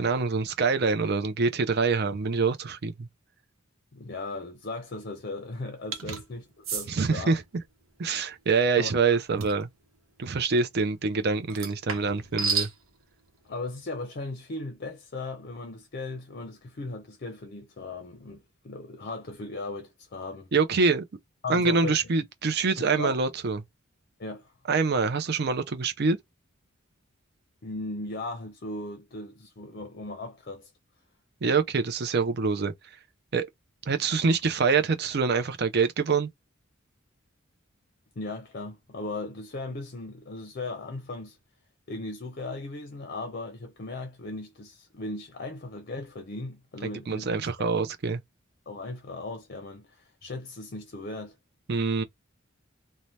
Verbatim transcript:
keine Ahnung, so ein Skyline oder so ein G T drei haben, bin ich auch zufrieden. Ja, du sagst das, als wäre als wär's nicht. Das ja, ja, ich weiß, aber du verstehst den, den Gedanken, den ich damit anführen will. Aber es ist ja wahrscheinlich viel besser, wenn man das Geld, wenn man das Gefühl hat, das Geld verdient zu haben und hart dafür gearbeitet zu haben. Ja, okay. Also, angenommen, du spielst, du spielst einmal Lotto. Ja. Einmal. Hast du schon mal Lotto gespielt? Ja, halt so, das, wo, wo man abkratzt. Ja, okay, das ist ja Rubbellose. Äh, hättest du es nicht gefeiert, hättest du dann einfach da Geld gewonnen? Ja, klar. Aber das wäre ein bisschen, also es wäre anfangs irgendwie surreal gewesen, aber ich habe gemerkt, wenn ich das, wenn ich einfacher Geld verdiene, also dann gibt man es einfacher aus, gell? Auch einfacher aus, ja, man schätzt es nicht so wert. Hm.